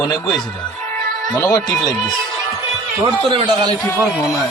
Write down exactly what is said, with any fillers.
অনেক গেছি মনে কর টিপ লাগ দিস তোর তোরে বেটা খালি টিপর ফোন